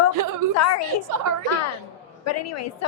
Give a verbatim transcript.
Sorry. Sorry. Um, but anyway, so